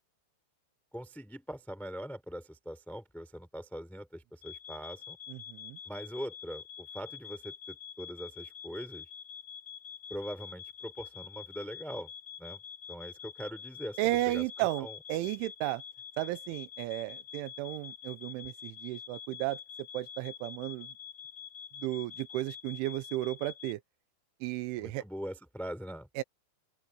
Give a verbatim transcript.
conseguir passar melhor, né, por essa situação, porque você não está sozinho, outras pessoas passam. Uhum. Mas outra, o fato de você ter todas essas coisas, provavelmente proporciona uma vida legal, né. Então é isso que eu quero dizer, essas É, obrigações então, são é aí que tá. Sabe assim, eh, tem até um eu vi um meme esses dias, fala: "Cuidado que você pode estar reclamando do de coisas que um dia você orou pra ter". E muito re boa essa frase, né. é